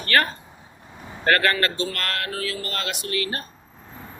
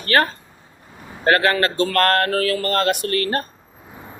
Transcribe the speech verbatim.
Yeah, talagang nagdumano yung mga gasolina.